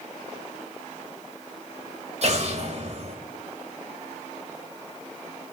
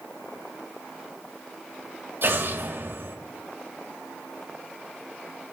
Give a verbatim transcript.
(no speech)